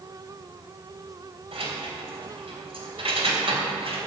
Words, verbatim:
(no speech)